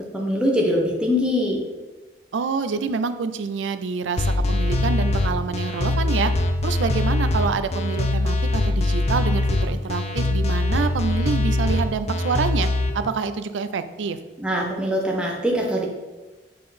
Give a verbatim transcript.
pemilu jadi lebih tinggi. Oh, jadi memang kuncinya di rasa kepemilikan dan pengalaman yang relevan ya. Terus bagaimana kalau ada pemilu tematik atau digital dengan fitur interaktif di mana pemilih bisa lihat dampak suaranya? Apakah itu juga efektif? Nah, pemilu tematik atau